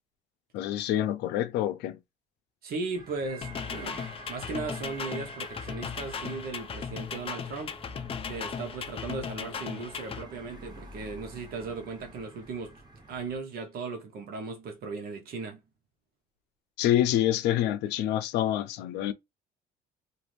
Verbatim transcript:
No sé si estoy en lo correcto o qué. Sí, pues más que nada son medidas proteccionistas sí, del presidente Donald Trump, que está pues tratando de salvar su industria propiamente, porque no sé si te has dado cuenta que en los últimos años ya todo lo que compramos pues proviene de China. Sí, sí, es que el gigante chino ha estado avanzando en